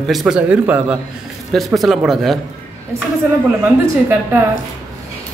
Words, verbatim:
பெருசு பெருசாக இருப்பா பெருசு பெருசெல்லாம் போடாத பெருசு பெருசெல்லாம் போடல வந்துச்சு கரெக்டாக